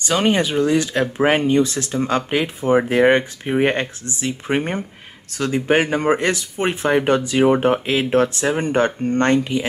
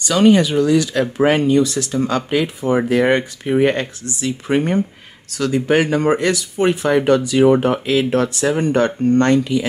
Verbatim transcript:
Sony has released a brand new system update for their Xperia X Z Premium. So the build number is forty-five dot zero dot eight dot seven dot ninety